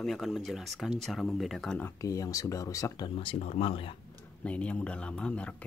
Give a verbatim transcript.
Kami akan menjelaskan cara membedakan aki yang sudah rusak dan masih normal ya. Nah ini yang udah lama, merek